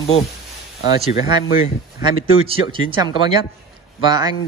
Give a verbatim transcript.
Lambo à, chỉ với hai mươi, hai mươi tư triệu chín trăm các bác nhé. Và anh